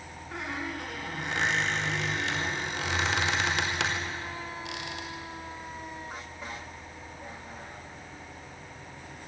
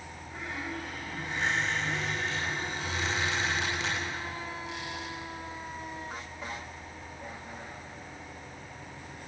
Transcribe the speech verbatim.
(no speech)